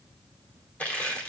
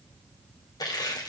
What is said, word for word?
(no speech)